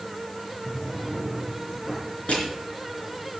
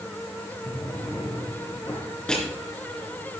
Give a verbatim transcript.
(no speech)